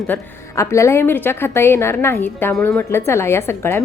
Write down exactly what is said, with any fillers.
तर आपल्याला हे मिरच्या खाता येणार नाहीत, त्यामुळे म्हटलं चला या सगळ्या